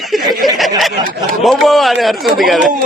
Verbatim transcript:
బొమ్మ అని అరుస్తుంది కదా.